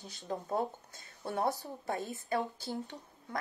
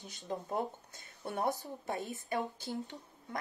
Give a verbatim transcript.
A gente estudou um pouco, o nosso país é o quinto